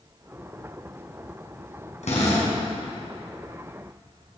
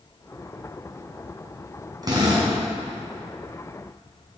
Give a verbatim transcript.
(no speech)